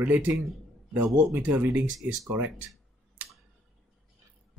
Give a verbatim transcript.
relating the voltmeter readings is correct.